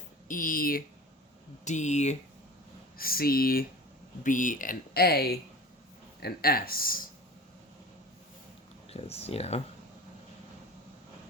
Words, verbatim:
E, D, C, B, and A, and S. Because, you know,